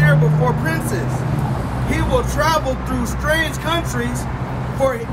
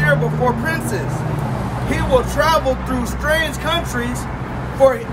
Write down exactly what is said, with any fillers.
before princes. He will travel through strange countries for